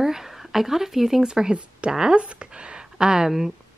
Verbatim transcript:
I got a few things for his desk. Um,